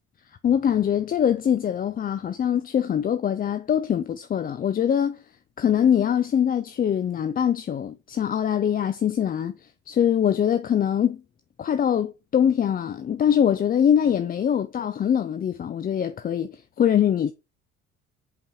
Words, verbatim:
我感觉这个季节的话，好像去很多国家都挺不错的。我觉得可能你要现在去南半球，像澳大利亚、新西兰，所以我觉得可能快到冬天了，但是我觉得应该也没有到很冷的地方，我觉得也可以，或者是你